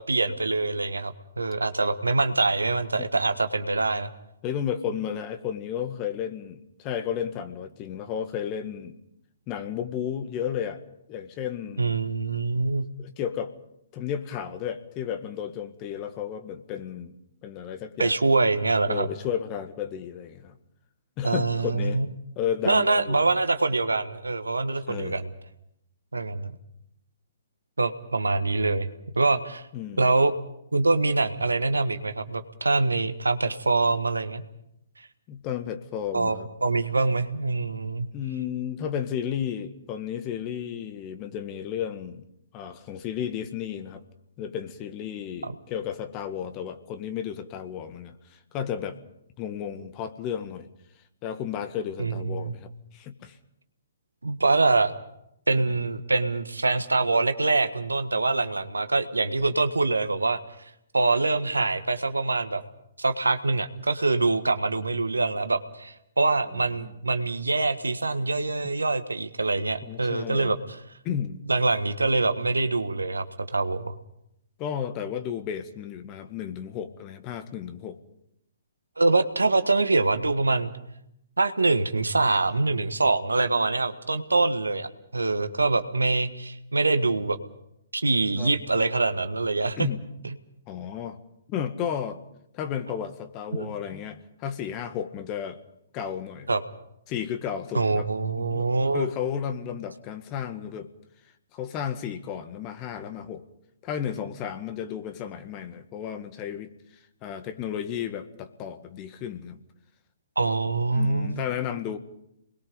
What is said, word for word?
เปลี่ยนไปเลยอะไรเงี้ยครับเอออาจจะแบบไม่มั่นใจไม่มั่นใจแต่อาจจะเป็นไปได้นะเฮ้ยต้องเป็นคนมานะไอ้คนนี้ก็เคยเล่นใช่เขาเล่นสามร้อยจริงแล้วเขาก็เคยเล่นหนังบู๊บู๊เยอะเลยอ่ะอย่างเช่นอืมเกี่ยวกับทำเนียบขาวด้วยที่แบบมันโดนโจมตีแล้วเขาก็เหมือนเป็นเป็นอะไรสักอย่างไปช่วยเนี่ยเหรเอออครับไปช่วยประธานาธิบดีอะไรอย่างเงี้ยครับ เ คนนี้ออเออดังน่าน่าดังอยู่เพราะว่าน่าจะคนเดียวกันเออเพราะว่าน่าจะคนเดียวกันใช่ถ้างั้นก็ประมาณนี้เลยก็อืม แล้วคุณต้นมีหนังอะไรแนะนำอีกไหมครับแบบถ้าในทางแพลตฟอร์มอะไรเงี้ยตามแพลตฟอร์พอมนะครับพอมีบ้างไหมอืมอืมถ้าเป็นซีรีส์ตอนนี้ซีรีส์มันจะมีเรื่องอ่าของซีรีส์ดิสนีย์นะครับจะเป็นซีรีส์ครับเกี่ยวกับสตาร์วอร์แต่ว่าคนที่ไม่ดูสตาร์วอร์มันเนี่ยก็จะแบบงงๆพล็อตเรื่องหน่อยแล้วคุณบาสเคยดูสอืตาร์วอร์ไหมครับมเพราะว่าเป็นเป็นแฟน Star Wars แรกๆคุณต้นแต่ว่าหลังๆมาก็อย่างที่คุณต้นพูดเลยแบบว่าพอเริ่มหายไปสักประมาณแบบสักพักหนึ่งอ่ะก็คือดูกลับมาดูไม่รู้เรื่องแล้วแบบเพราะว่าอืมันมมันมีแยกซีซั่นย่อยๆๆไปอีกอะไรเงี้ยเอออ๋อใช่ ก็เลยแบบหลังๆนี้ก็เลยแบบไม่ได้ดูเลยครับ Star Wars ก็แต่ว่าดูเบสมันอยู่มาหนึ่งถึงหกอะไรภาคหนึ่งถึงหกเออว่าถ้าว่าจะไม่ผิดว่าดูประมาณภาคหนึ่งถึงสามหนึ่งถึงสองอะไรประมาณเนี้ยครับต้นๆเลยอ่ะเออก็แบบไม่ไม่ได้ดูแบบถี่ครับ ยิบอะไรขนาดนั้นอะไรอย่างเงี้ย อ๋อเออก็ถ้าเป็นประวัติสตาร์วอลอะไรเงี้ยภาคสี่ห้าหกมันจะเก่าหน่อย ครับสี่คือเก่าสุโอ้ดครับคือเขาลำลำดับการสร้างคือแบบเขาสร้างสี่ก่อนแล้วมาห้าแล้วมาหกภาคหนึ่งสองสามมันจะดูเป็นสมัยใหม่หน่อยเพราะว่ามันใช้วิอ่าเทคโนโลยีแบบตัดต่อแบบดีขึ้นครับอ๋ออืมถ้าแนะนำดู